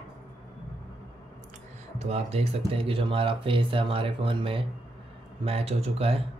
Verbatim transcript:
तो आप देख सकते हैं कि जो हमारा फेस है हमारे फ़ोन में मैच हो चुका है।